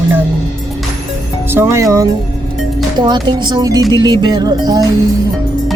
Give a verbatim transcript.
namin. So ngayon, itong ating isang i-deliver ay